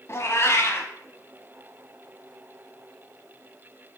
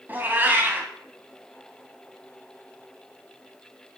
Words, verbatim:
(no speech)